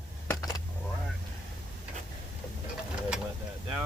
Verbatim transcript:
All right. Go ahead and let that down.